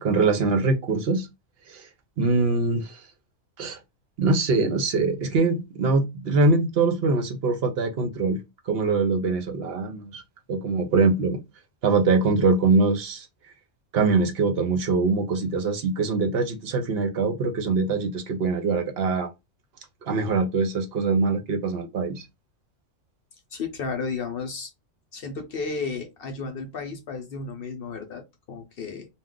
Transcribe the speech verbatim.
con relación a los recursos. mm, no sé, no sé. Es que no, realmente todos los problemas son por falta de control, como lo de los venezolanos, o como por ejemplo la falta de control con los camiones que botan mucho humo, cositas así, que son detallitos al fin y al cabo, pero que son detallitos que pueden ayudar a, a mejorar todas estas cosas malas que le pasan al país. Sí, claro, digamos, siento que ayudando el país va desde uno mismo, ¿verdad? Como que